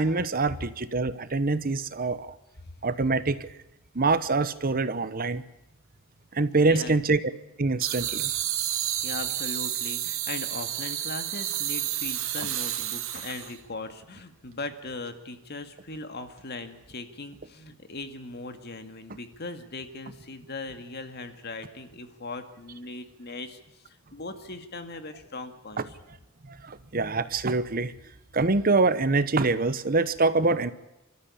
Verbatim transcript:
Assignments are digital, attendance is uh, automatic, marks are stored online, and parents can Yes. check everything instantly. Yeah, absolutely. And offline classes need physical notebooks and records, but uh, teachers feel offline checking is more genuine because they can see the real handwriting, effort, neatness. Both systems have a strong points. Yeah, absolutely. Coming to our energy levels, let's talk about energy.